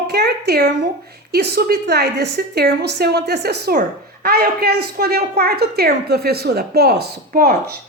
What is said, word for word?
qualquer termo e subtrai desse termo o seu antecessor. Ah, eu quero escolher o quarto termo, professora. Posso? Pode.